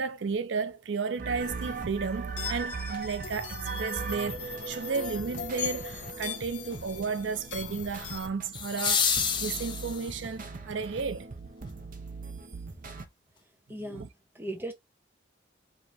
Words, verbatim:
the creator prioritize the freedom and like uh, express their should they limit their content to avoid the spreading of harms or a misinformation or a hate. Yeah, creators